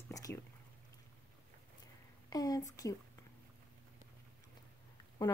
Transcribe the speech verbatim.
It's cute. It's cute.